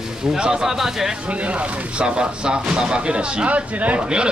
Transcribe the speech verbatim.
然后沙发卷，沙发沙沙发卷来洗。好，起来。